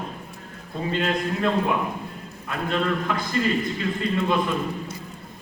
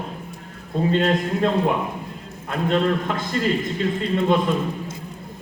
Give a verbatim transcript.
국민의 생명과 안전을 확실히 지킬 수 있는 것은